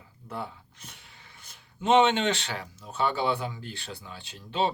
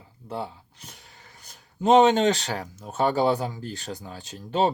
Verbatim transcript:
Да. Ну, але не лише. У Хагала там більше значень. Добре.